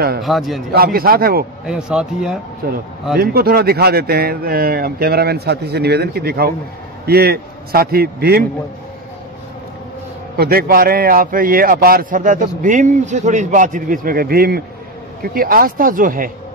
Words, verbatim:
हाँ जी हाँ जी, आपके साथ है वो? साथ ही है। चलो भीम को थोड़ा दिखा देते हैं, हम कैमरामैन साथी से निवेदन की दिखाओ। ये साथी भीम को देख पा रहे हैं आप, ये अपार श्रद्धा। तो भीम से थोड़ी बातचीत बीच में गए। भीम, क्योंकि आस्था जो है